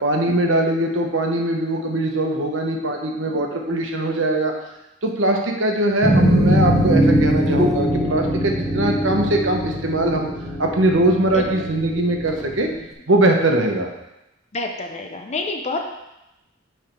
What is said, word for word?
पानी में डालेंगे तो पानी में भी वो कभी डिज़ोल्व होगा नहीं, पानी में वाटर पोल्यूशन हो जाएगा। तो प्लास्टिक का जो है हम मैं आपको ऐसा कहना चाहूँगा कि प्लास्टिक का जितना कम से कम इस्तेमाल हम अपनी रोज़मर्रा की ज़िंदगी में कर सकें, वो बेहतर रहेगा। बेहतर रहेगा। नहीं, नहीं बहुत